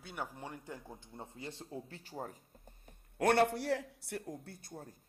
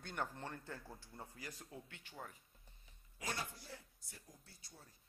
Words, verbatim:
Bina for morning time contribute na for here say obituary. On a for here say obituary.